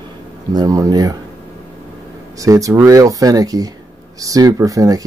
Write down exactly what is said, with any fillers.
And then when you see, it's real finicky, super finicky.